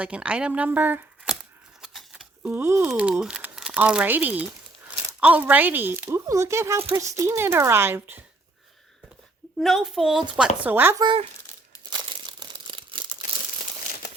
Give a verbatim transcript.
like an item number. Ooh, alrighty. Alrighty. Ooh, look at how pristine it arrived. No folds whatsoever.